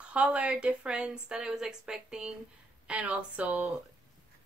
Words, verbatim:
color difference that I was expecting, and also